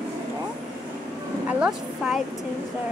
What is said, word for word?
I lost five things already.